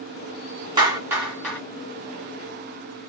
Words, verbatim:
(no speech)